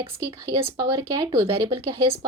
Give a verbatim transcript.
x की highest power क्या है, टू वेरिएबल के हाईएस्ट